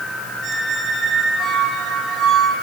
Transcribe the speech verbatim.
(no speech)